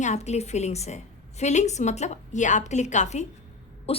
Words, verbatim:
आपके लिए फीलिंग्स है। फीलिंग्स मतलब ये आपके लिए काफ़ी